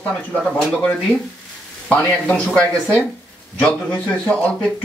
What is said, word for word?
আমি চুলাটা বন্ধ করে দিই। পানি একদম শুকায় গেছে, যত হয়েছে হয়েছে অল্প একটু